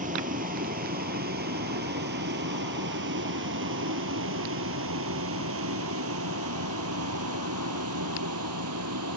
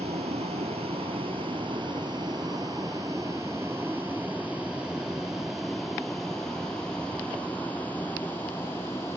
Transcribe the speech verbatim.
(no speech)